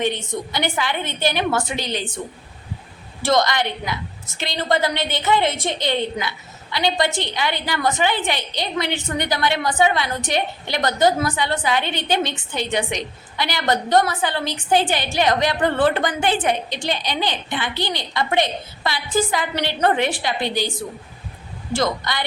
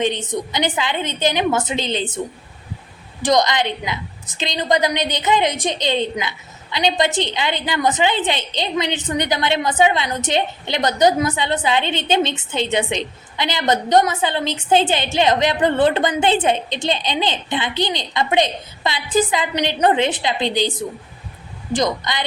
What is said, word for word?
ઉમેરીશું અને સારી રીતે એને મસળી લઈશું. જો આ રીતના સ્ક્રીન ઉપર તમને દેખાઈ રહ્યું છે એ રીતના. અને પછી આ રીતના મસળાઈ જાય એક મિનિટ સુધી તમારે મસળવાનું છે, એટલે બધો જ મસાલો સારી રીતે મિક્સ થઈ જશે. અને આ બધો મસાલો મિક્સ થઈ જાય એટલે હવે આપણો લોટ બંધાઈ જાય એટલે એને ઢાંકીને આપણે પાંચથી સાત મિનિટનો રેસ્ટ આપી દઈશું. જો આ